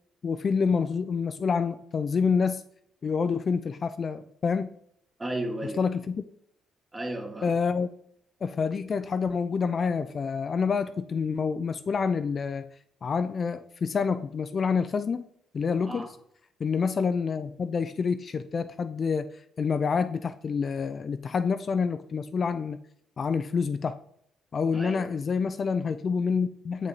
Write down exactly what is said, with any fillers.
وفي اللي منظو- مسؤول عن تنظيم الناس يقعدوا فين في الحفله، فاهم؟ ايوه وصل ايوه. لك الفكره؟ ايوه فاهم. آه، فدي كانت حاجه موجوده معايا. فانا بقى كنت مو- مسؤول عن ال عن آه، في سنه كنت مسؤول عن الخزنه اللي هي اللوكرز. اه ان مثلا حد هيشتري تيشيرتات، حد المبيعات بتاعت ال- الاتحاد نفسه، انا اللي كنت مسؤول عن عن الفلوس بتاعته. او ان انا ايوه ازاي مثلا هيطلبوا مني ان احنا